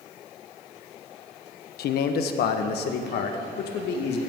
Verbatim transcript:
She named a spot in the city park, which would be easy